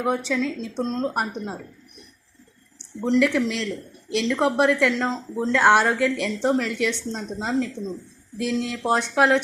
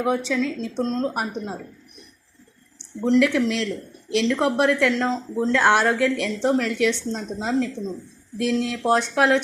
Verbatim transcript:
జరగవచ్చని నిపుణులు అంటున్నారు. గుండెకి మేలు. ఎండు కొబ్బరి తినడం గుండె ఆరోగ్యానికి ఎంతో మేలు చేస్తుంది అంటున్నారు నిపుణులు. దీన్ని పోషకాలు